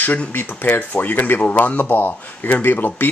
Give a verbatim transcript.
shouldn't be prepared for. You're going to be able to run the ball. You're going to be able to beat